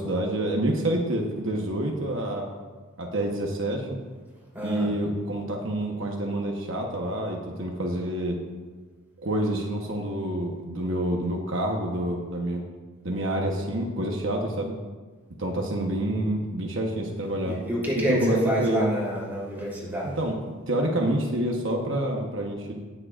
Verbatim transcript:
É meio que C L T, fico dezoito a, até dezessete. Ah. E eu, como tá com, com as demandas chatas lá, e tô tendo que fazer coisas que não são do, do, meu, do meu cargo, do, da, minha, da minha área, assim, coisas chatas, sabe? Então tá sendo bem, bem chatinho esse trabalhar. E o que, que é que você faz lá na, na universidade? Então, teoricamente seria só pra, pra gente